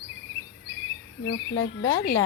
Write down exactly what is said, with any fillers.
You look like Bella.